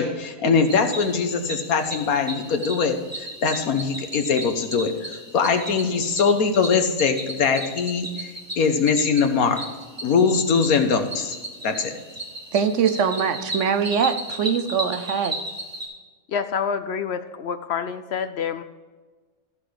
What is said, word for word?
And if that's when Jesus is passing by and he could do it, that's when he is able to do it. So I think he's so legalistic that he is missing the mark. Rules, do's, and don'ts. That's it. Thank you so much. Mariette, please go ahead. Yes, I would agree with what Carlene said. There